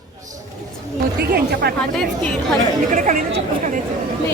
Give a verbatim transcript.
मोती घ्यांच्या पाठीत इकडे खाली चप्पल काढायचं.